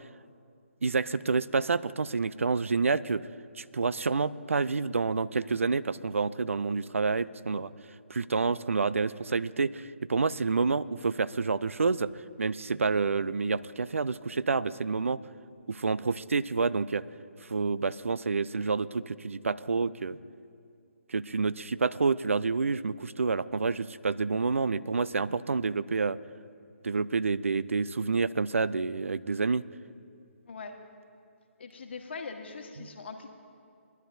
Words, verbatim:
Ils accepteraient pas ça, pourtant c'est une expérience géniale que tu pourras sûrement pas vivre dans dans quelques années parce qu'on va entrer dans le monde du travail, parce qu'on aura plus le temps, parce qu'on aura des responsabilités et pour moi, c'est le moment où il faut faire ce genre de choses, même si c'est pas le le meilleur truc à faire de se coucher tard, bah, c'est le moment où faut en profiter, tu vois? Donc heu, faut bah, souvent c'est c'est le genre de truc que tu dis pas trop, que que tu notifies pas trop. Tu leur dis: «Oui, je me couche tôt», alors qu'en vrai, juste tu passes des bons moments, mais pour moi, c'est important de développer, heu, développer des des des souvenirs comme ça des avec des amis. Ouais et puis des fois, il y a des choses qui sont impli